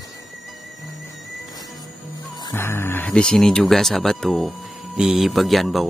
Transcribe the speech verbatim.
Nah, di sini juga sahabat tuh, di bagian bawah